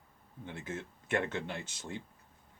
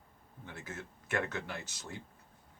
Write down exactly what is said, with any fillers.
I'm going to get a good night's sleep.